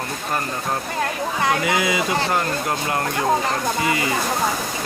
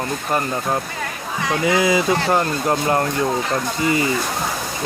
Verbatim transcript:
ทุกท่านนะครับตอนนี้ทุกท่านกำลังอยู่กันที่